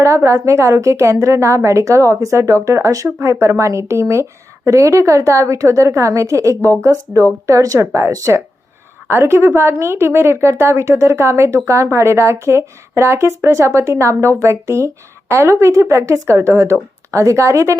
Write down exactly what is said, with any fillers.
પ્રાથમિક આરોગ્ય કેન્દ્રના મેડિકલ ઓફિસર ડોક્ટર અશોકભાઈ પરમારની ટીમે રેડ કરતા વિઠોદર ગામેથી એક બોગસ ડોક્ટર ઝડપાયો છે. આરોગ્ય વિભાગની ટીમે રેડ કરતા વિઠોદર ગામે દુકાન ભાડે રાખે રાકેશ પ્રજાપતિ નામનો વ્યક્તિ એલોપેથી પ્રેક્ટિસ કરતો હતો. અધિકારીએ તેની